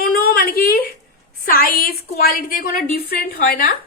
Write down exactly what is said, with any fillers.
কোনো মানে কি সাইজ কোয়ালিটিতে কোনো ডিফারেন্ট হয় না।